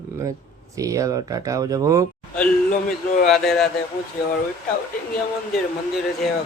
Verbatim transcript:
ચલો ટાટા આવજો. હેલો મિત્રો, રાધે રાધે. પૂછી ઉઠા ઉઠી ગયા મંદિર મંદિરે છે